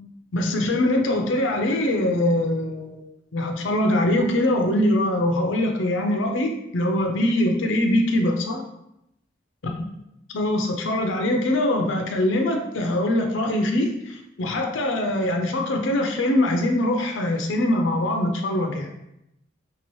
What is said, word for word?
بس الفيلم اللي انت قلت لي عليه آه، هتفرج عليه وكده واقول لي رأ- وهقول لك يعني رايي، اللي هو بي قلت لي ايه، بي كيبر صح؟ خلاص اتفرج عليه وكده وابقى اكلمك هقول لك رايي فيه. وحتى يعني فكر كده في فيلم عايزين نروح سينما مع بعض نتفرج يعني.